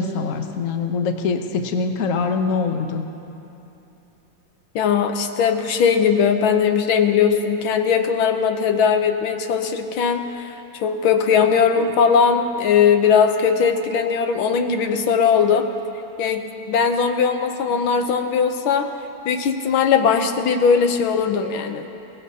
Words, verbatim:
savarsın? Yani buradaki seçimin, kararın ne olurdu? Ya işte bu şey gibi, ben hemşireyim biliyorsun, kendi yakınlarımla tedavi etmeye çalışırken çok böyle kıyamıyorum falan, e, biraz kötü etkileniyorum, onun gibi bir soru oldu. Yani ben zombi olmasam, onlar zombi olsa büyük ihtimalle başta bir böyle şey olurdum yani.